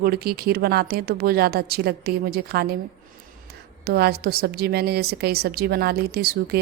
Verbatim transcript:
गुड़ की खीर बनाते हैं तो वो ज़्यादा अच्छी लगती है मुझे खाने में। तो आज तो सब्ज़ी मैंने जैसे कई सब्ज़ी बना ली थी, सूखे